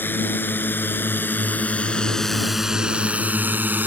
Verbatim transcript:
(no speech)